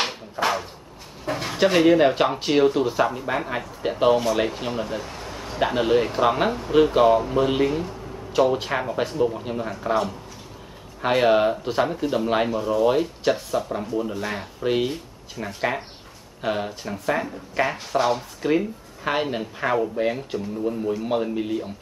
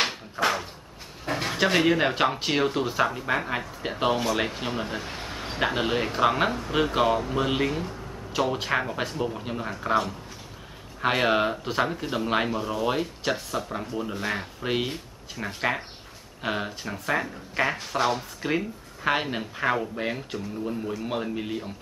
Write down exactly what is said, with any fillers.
chắc thì như nào trong chiều tu được sắm đi bán ai tẹt to mà lấy nhom lần đã là lời còn nắng rồi có mưa link cho chat vào Facebook hoặc nhom hàng còng hay tu sắm cứ đầm lại một rối chặt sập làm bốn đô la free chẳng năng cá chẳng năng sát cá from screen hai năng power bank chủng luôn mười mười mili